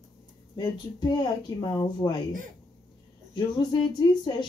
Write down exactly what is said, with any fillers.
mais du Père qui m'a envoyé. Je vous ai dit ces